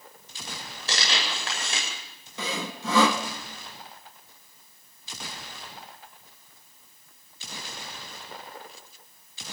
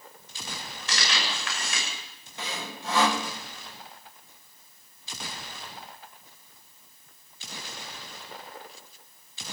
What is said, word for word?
(no speech)